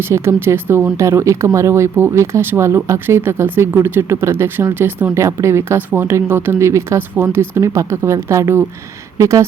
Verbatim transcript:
అభిషేకం చేస్తూ ఉంటారు. ఇక మరోవైపు వికాస్ వాళ్ళు అక్షయ్తో కలిసి గుడి చుట్టూ ప్రదక్షిణలు చేస్తూ ఉంటే అప్పుడే వికాస్ ఫోన్ రింగ్ అవుతుంది. వికాస్ ఫోన్ తీసుకుని పక్కకు వెళ్తాడు. వికాస్